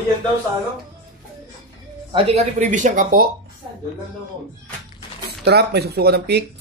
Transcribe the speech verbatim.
Yan daw sa ano? Ating ating previous yung kapo. Strap, may suksukan ng pick.